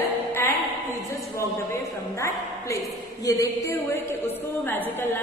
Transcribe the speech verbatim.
and he just walked away from that place. ये देखते हुए कि उसको वो मैजिकल